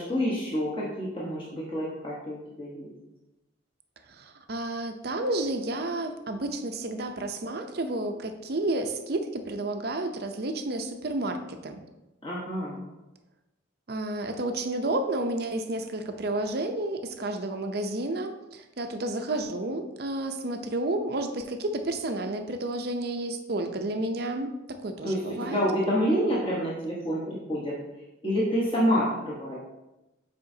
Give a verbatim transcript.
Что еще? Какие-то, может быть, лайфхаки у тебя есть? А, также я обычно всегда просматриваю, какие скидки предлагают различные супермаркеты. Ага. А, Это очень удобно. У меня есть несколько приложений из каждого магазина. Я туда захожу, а, смотрю, может быть, какие-то персональные предложения есть только для меня. Такое То тоже есть у тебя бывает. уведомления прям на телефон приходят или ты сама открываешь?